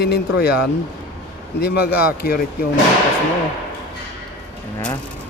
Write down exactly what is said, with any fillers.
Inintro yan, hindi mag-accurate yung butas mo. Ayan ha.